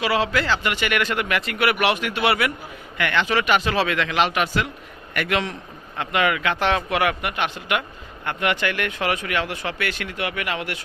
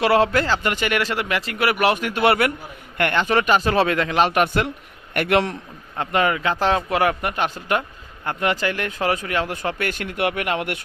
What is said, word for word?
করা হবে। আপনারা চাইলে এর সাথে ম্যাচিং করে ব্লাউজ নিতে পারবেন। হ্যাঁ আসলে টার্সেল হবে, দেখেন লাল টার্সেল একদম আপনার গাতা করা আপনার টার্সেলটা। আপনারা চাইলে সরাসরি আমাদের শপে এসে নিতে পারবেন। আমাদের